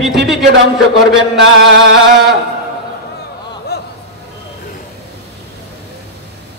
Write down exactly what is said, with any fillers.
পৃথিবীকে ধ্বংস করবেন না।